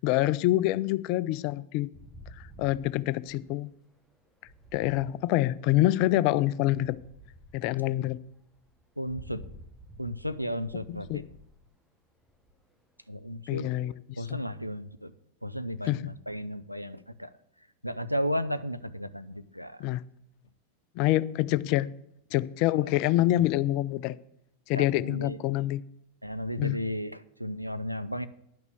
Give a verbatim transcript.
Nggak harus di U G M juga, bisa di uh, deket-deket situ. Daerah apa ya? Banyumas berarti apa univ paling dekat? P T N paling dekat? Unsur. Unsur ya unsur. Unsur. Iya, iya bisa. Bosan lah di unsur. Bosan di Banyumas, pengen nyoba yang agak nggak kejauhan tapi nggak kedekatan juga. Nah, ayo ke Jogja. Jogja U G M nanti ambil ilmu komputer. Jadi adik tingkatku nanti. Ya, nanti hmm. jadi juniornya apa nih?